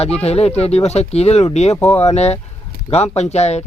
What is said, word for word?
આજે થયેલી તે દિવસે કીધેલું ડીએફઓ અને ગ્રામ પંચાયત